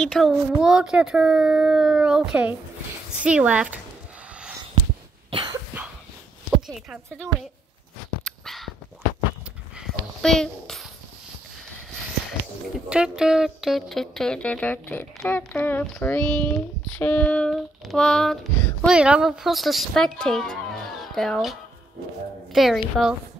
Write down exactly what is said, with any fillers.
need to look at her. Okay, she left. Okay, time to do it. Boop. Three, two, one. Wait, I'm supposed to spectate now. There we go.